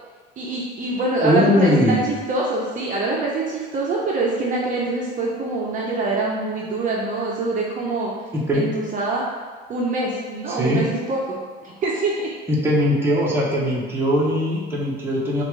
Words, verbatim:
Y, y, y bueno, ahora me parece tan Uy, chistoso, sí, ahora me parece chistoso, pero es que en aquel entonces fue como una lloradera muy dura, ¿no? Eso duré como y te, entusada un mes, no, un mes sí, es poco. Sí. y te mintió, o sea, te mintió y te mintió y tenía